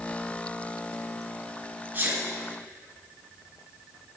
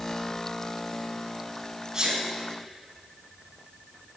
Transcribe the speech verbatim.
(no speech)